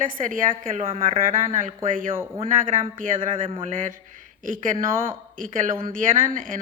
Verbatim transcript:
sería que lo amarraran al cuello una gran piedra de moler y que no y que lo hundieran en